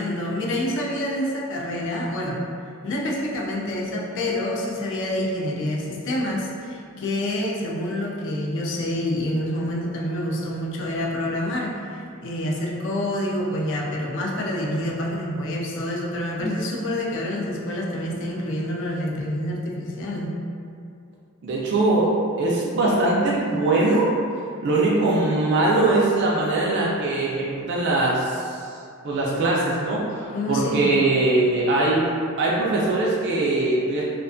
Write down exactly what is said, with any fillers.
Mira, yo sabía de esa carrera, bueno, no específicamente esa, pero sí sabía de ingeniería de sistemas, que según lo que yo sé y en ese momento también me gustó mucho era programar, eh, hacer código, pues ya, pero más para dirigir páginas web, todo eso, pero me parece súper de que ahora en las escuelas también estén incluyendo lo de la inteligencia artificial. De hecho, es bastante bueno. Lo único malo es la manera en la que ejecutan las, pues, las clases, ¿no? ¿Cómo sí? Porque hay, hay profesores que